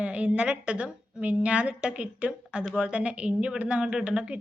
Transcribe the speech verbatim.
ഇന്നലെ ഇട്ടതും മിഞ്ഞാന്നിട്ട കിറ്റും അതുപോലെ തന്നെ ഇനി ഇവിടുന്ന് അങ്ങോട്ട് ഇടുന്ന കിറ്റും